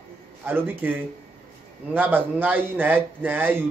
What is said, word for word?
alobi ke nga ba nga yi na na